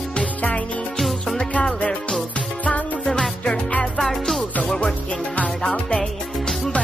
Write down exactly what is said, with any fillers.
with shiny jewels from the colorful songs and laughter as our tools. So we're working hard all day.